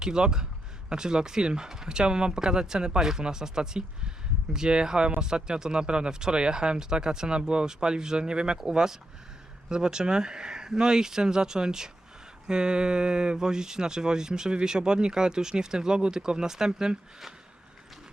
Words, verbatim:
Vlog, znaczy vlog, film. Chciałbym wam pokazać ceny paliw u nas na stacji, gdzie jechałem ostatnio, to naprawdę wczoraj jechałem, to taka cena była już paliw, że nie wiem jak u was. Zobaczymy. No i chcę zacząć yy, wozić, znaczy wozić, muszę wywieźć obodnik, ale to już nie w tym vlogu, tylko w następnym.